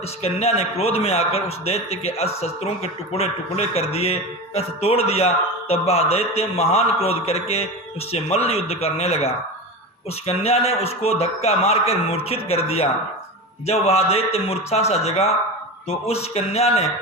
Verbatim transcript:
इस कन्या ने क्रोध में आकर उस दैत्य के शस्त्रों के टुकड़े टुकड़े कर दिए, रथ तोड़ दिया। तब वह दैत्य महान क्रोध करके उससे मल्ल युद्ध करने लगा। उस कन्या ने उसको धक्का मारकर मूर्छित कर दिया। जब वह दैत्य मूर्छा सा जगा तो उस कन्या ने